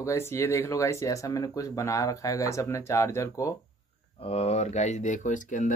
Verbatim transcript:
तो गाइस ये देख लो गाइस, ऐसा मैंने कुछ बना रखा है गाइस अपने चार्जर को। और गाइस देखो इसके अंदर